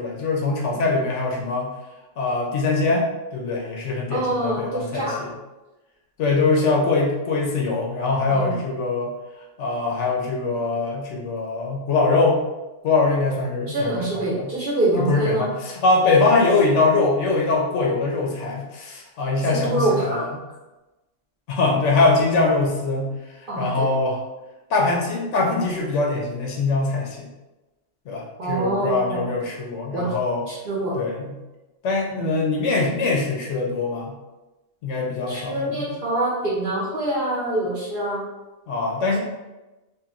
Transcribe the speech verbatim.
对，就是从炒菜里面还有什么呃地三鲜，对不对？也是很典型的北哦，都方是炸的。菜系。对，都是需要过一过一次油，然后还有这嗯，个呃，还有这个这个古老肉，古老肉应该算是算这个是北，是北方的吧？这是北这方不是北方菜吗？啊、北方也有一道肉，也有一道过油的肉菜啊、一下鸡兔想不起来了。肉扒。啊，对，还有京酱肉丝，然哦，对。后大盘鸡，大盘鸡是比较典型的新疆菜系，对吧？这个我不知道你有没哦，有吃过。然我吃后吃过。对，但呃，你面面食吃的多吗？应该比较少，吃对不对？面条啊，饼干会啊，有吃啊。啊，但是